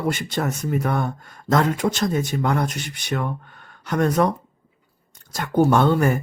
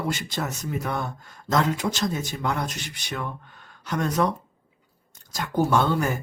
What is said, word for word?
하고 싶지 않습니다. 나를 쫓아내지 말아 주십시오 하면서 자꾸 마음에